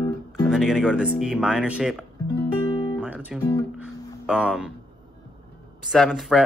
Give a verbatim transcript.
And then you're gonna go to this E minor shape. Am I out of tune? Um, seventh fret.